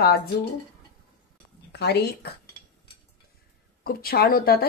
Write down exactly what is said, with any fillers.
काजू, खारीक खूप छान होतात